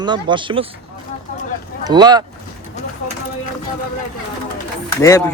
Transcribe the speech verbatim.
Başımız. Allah. Ne yapıyor?